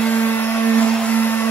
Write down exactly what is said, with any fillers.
(no speech)